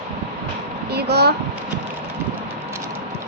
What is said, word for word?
이거